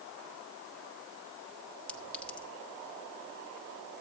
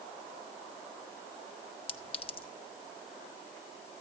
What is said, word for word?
(no speech)